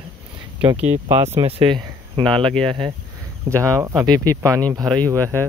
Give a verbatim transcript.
क्योंकि पास में से नाला गया है जहां अभी भी पानी भरा ही हुआ है।